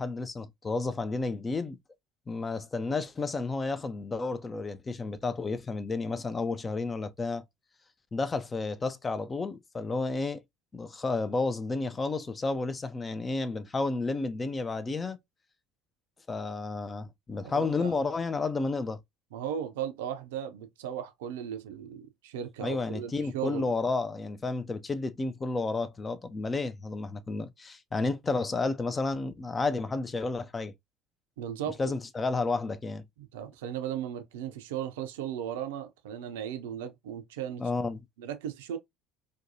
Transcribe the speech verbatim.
حد لسه متوظف عندنا جديد، ما استناش مثلا ان هو ياخد دورة الاورينتيشن بتاعته ويفهم الدنيا مثلا اول شهرين ولا بتاع، دخل في تاسك على طول، فاللي هو ايه خ- بوظ الدنيا خالص، وبسببه لسه احنا يعني ايه بنحاول نلم الدنيا بعديها، ما فبنحاول نلم هو وراه يعني على قد ما نقدر. ما هو غلطة واحدة بتسوح كل اللي في الشركة أو ايوه يعني كل اللي في التيم كله الشغل. وراه، يعني فاهم انت بتشد التيم كله وراك، اللي هو طب ما ليه؟ طب ما احنا كنا يعني انت لو سألت مثلا عادي ما حدش هيقول لك حاجة، مش بالظبط. لازم تشتغلها لوحدك يعني. انت هتخلينا بدل ما مركزين في الشغل نخلص الشغل اللي ورانا، تخلينا نعيد ونرك- ونتشان اه. نركز في الشغل.